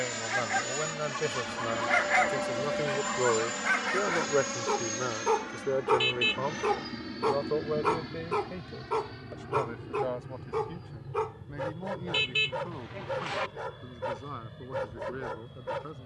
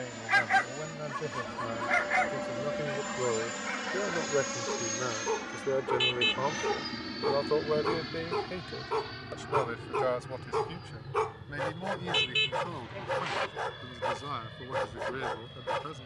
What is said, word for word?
When that bit of uh, thinks of nothing but wool, they are not reckoned to be mad, because they are generally harmful. But I thought, where do they be hated? Such rubbish regards what is future may be more easily controlled. There was a desire for what is agreeable at the present.